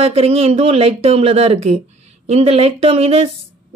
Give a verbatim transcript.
பார்க்குறீங்க இதுவும் லைக் டேர்மில் தான் இருக்குது. இந்த லைக் டேர்ம் இதை